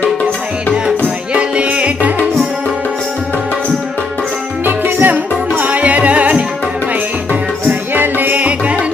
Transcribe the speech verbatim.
నిఖిలంబు మాయరా నిజమైన బయలేగను